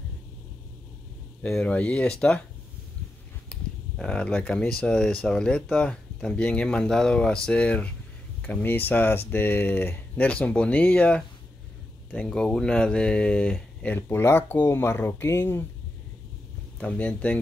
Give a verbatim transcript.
Pero allí está. Uh, la camisa de Zabaleta. También he mandado a hacer camisas de Nelson Bonilla. Tengo una de El Polaco Marroquín. También tengo